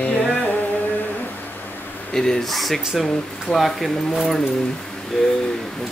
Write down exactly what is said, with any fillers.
Yeah. It is six o'clock in the morning. Yay.